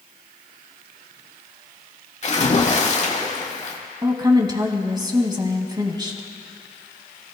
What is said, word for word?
I will come and tell you as soon as I am finished.